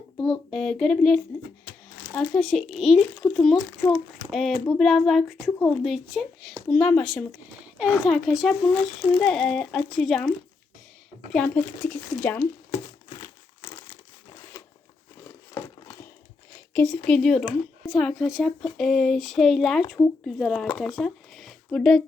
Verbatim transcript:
bul e, görebilirsiniz. Arkadaşlar ilk kutumuz çok e, bu biraz daha küçük olduğu için bundan başlamak. Evet arkadaşlar bunları şimdi e, açacağım. Yani paketi keseceğim. Kesip geliyorum. Evet arkadaşlar e, şeyler çok güzel arkadaşlar. Burada